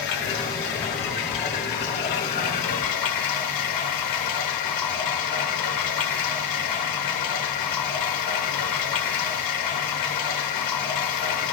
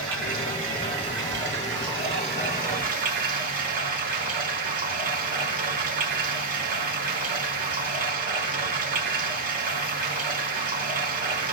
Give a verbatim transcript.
(no speech)